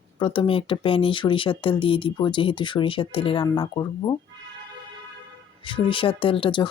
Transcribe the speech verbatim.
প্রথমে একটা প্যানে সরিষার তেল দিয়ে দিব, যেহেতু সরিষার তেলে রান্না করব। সরিষার তেলটা যখন